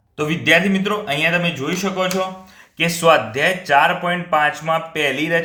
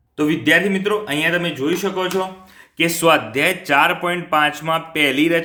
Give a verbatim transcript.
તો વિદ્યાર્થી મિત્રો અહીંયા તમે જોઈ શકો છો કે સ્વાધ્યાય ચાર પોઈન્ટ પાંચમાં પહેલી